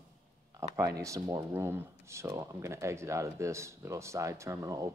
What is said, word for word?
I'll probably need some more room, so I'm going to exit out of this little side terminal